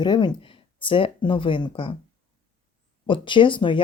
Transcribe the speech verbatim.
гривень – це новинка. От чесно, я